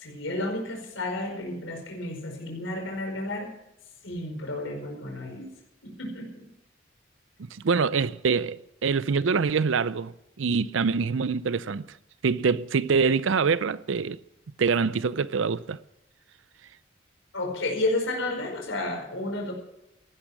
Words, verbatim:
Sí, es la única saga de películas que me he visto así larga, larga, larga, sin problema alguno en eso. Bueno, este, El Señor de los Anillos es largo y también es muy interesante. Si te, si te dedicas a verla, te, te garantizo que te va a gustar. Ok, ¿y esa está en orden? O sea, uno, dos.